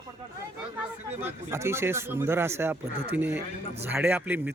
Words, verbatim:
अतिशय सुंदर अशा पद्धतीने झाडे आपली